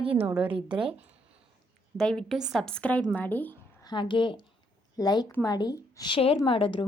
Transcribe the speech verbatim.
ಆಗಿ ನೋಡೋರಿದ್ದರೆ ದಯವಿಟ್ಟು ಸಬ್ಸ್ಕ್ರೈಬ್ ಮಾಡಿ, ಹಾಗೆ ಲೈಕ್ ಮಾಡಿ, ಶೇರ್ ಮಾಡೋದ್ರ